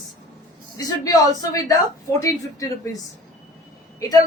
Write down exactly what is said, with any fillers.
This would be also with the fourteen fifty rupees. এটা